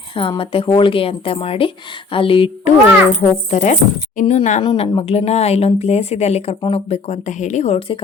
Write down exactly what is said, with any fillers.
ಮತ್ತು ಹೋಳಿಗೆ ಅಂತ ಮಾಡಿ ಅಲ್ಲಿ ಇಟ್ಟು ಹೋಗ್ತಾರೆ. ಇನ್ನು ನಾನು ನನ್ನ ಮಗಳನ್ನ ಇಲ್ಲೊಂದು ಪ್ಲೇಸ್ ಇದೆ ಅಲ್ಲಿ ಕರ್ಕೊಂಡು ಹೋಗ್ಬೇಕು ಅಂತ ಹೇಳಿ ಹೊರಡ್ಸಿ